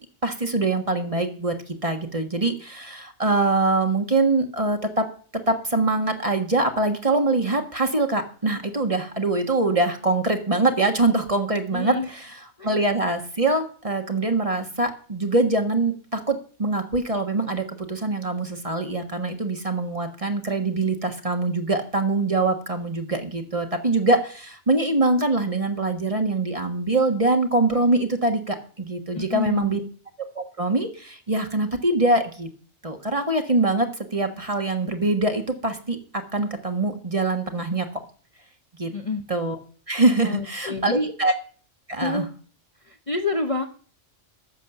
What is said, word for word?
pasti sudah yang paling baik buat kita gitu. Jadi, eee, mungkin, eee, tetap tetap semangat aja apalagi kalau melihat hasil, Kak. Nah itu udah aduh itu udah konkrit banget ya, contoh konkrit banget, Mhm. melihat hasil, eee, kemudian merasa juga jangan takut mengakui kalau memang ada keputusan yang kamu sesali ya, karena itu bisa menguatkan kredibilitas kamu juga, tanggung jawab kamu juga gitu. Tapi juga menyeimbangkanlah dengan pelajaran yang diambil dan kompromi itu tadi, Kak, gitu. Jika memang Mhm. bisa ada kompromi, ya kenapa tidak gitu. Karena aku yakin banget setiap hal yang berbeda itu pasti akan ketemu jalan tengahnya kok, Mhm. gitu. Oke, Paling jadi heeh. heeh, jadi seru bang